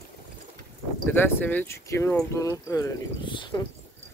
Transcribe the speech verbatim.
Neden sevmedi? Çünkü kimin olduğunu öğreniyoruz.